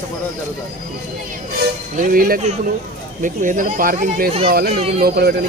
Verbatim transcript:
జరుగుతుంది. వీళ్ళకి ఇప్పుడు మీకు ఏదైనా పార్కింగ్ ప్లేస్ కావాలా, మీకు లోపల పెట్టడానికి